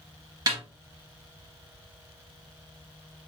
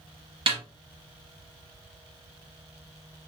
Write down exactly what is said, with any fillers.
(no speech)